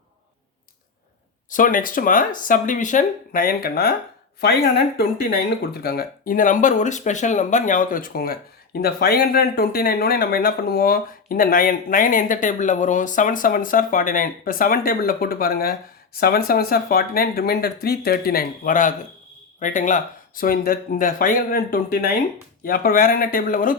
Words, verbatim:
So நெக்ஸ்ட்டுமா subdivision nine கண்ணா five hundred twenty நைன்னு கொடுத்துருக்காங்க. இந்த number ஒரு ஸ்பெஷல் நம்பர் ஞாபகத்தை வச்சுக்கோங்க. இந்த ஃபைவ் ஹண்ட்ரட் டுவெண்ட்டி நைனோடனே நம்ம என்ன பண்ணுவோம், இந்த நயன் நயன் எந்த டேபிளில் வரும், seven seven sir forty nine. இப்போ செவன் டேபிளில் போட்டு பாருங்கள், seven seven sir forty nine, reminder three thirty nine வராது, ரைட்டுங்களா? ஸோ இந்த இந்த ஃபைவ் ஹண்ட்ரட் டுவெண்ட்டி நைன் அப்புறம் வேறு என்ன டேபிளில் வரும்,